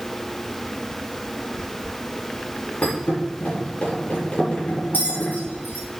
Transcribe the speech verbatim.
(no speech)